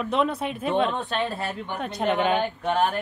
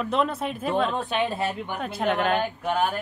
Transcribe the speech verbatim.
दोनों साइड थे दोनों साइड हैवी वर्क अच्छा लग रहा है। गरारे